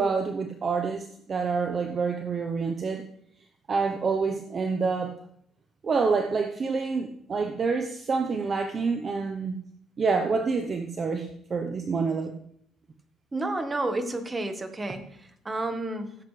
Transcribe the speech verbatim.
out with artists that are like very career oriented, I've always end up, well, like like feeling like there is something lacking. And yeah, what do you think? Sorry for this monologue. No, no, it's okay. It's okay. Um,